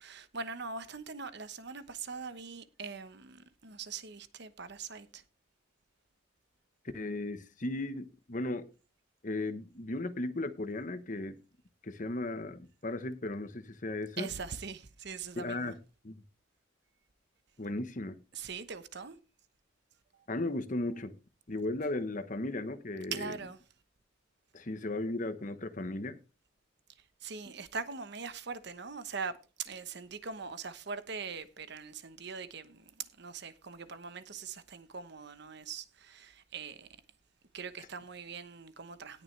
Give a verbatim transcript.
Bueno, no, bastante no. La semana pasada vi, em, no sé si viste Parasite. Eh, sí, bueno, eh, vi una película coreana que, que se llama Parasite, pero no sé si sea esa. Esa, sí, sí, es esa misma. Ah, buenísima. ¿Sí? ¿Te gustó? A mí me gustó mucho. Digo, es la de la familia, ¿no? Que Claro. sí, se va a vivir a- con otra familia. Sí, está como media fuerte, ¿no? O sea, eh, sentí como, o sea, fuerte, pero en el sentido de que, mm, no sé, como que por momentos es hasta incómodo, ¿no? Es, eh, creo que está muy bien cómo transmite